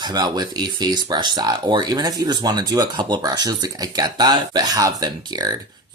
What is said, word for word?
come out with a face brush set, or even if you just want to do a couple of brushes, like I get that, but have them geared.